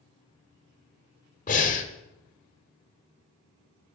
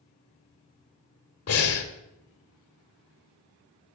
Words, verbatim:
(no speech)